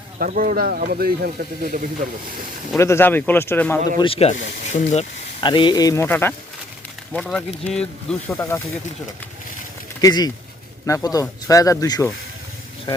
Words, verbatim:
তারপর ওটা আমাদের এইখানকার থেকে ওটা বেশি দাম যাচ্ছে। ওটা তো যাবে, কোলেস্টোরের মাল তো পরিষ্কার সুন্দর। আর এই এই মোটাটা মোটাটা কিনছি দুশো টাকা থেকে তিনশো টাকা কেজি না কত? ছয় হাজার দুইশো